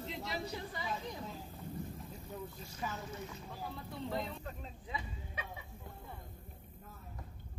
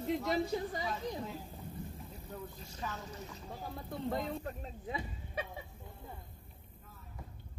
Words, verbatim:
Nag-jump siya sa akin. There was just cattle racing. Baka matumba yung pag nag-jump.